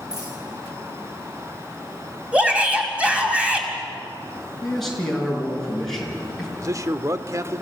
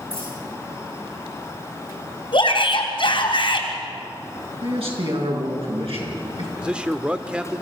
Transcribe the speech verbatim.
What are you doing? Ask the Honorable Commission. Is this your rug, Captain?